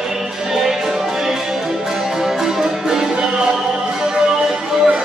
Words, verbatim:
(no speech)